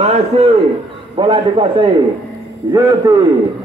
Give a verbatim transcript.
Masih bola dikuasai Zulti.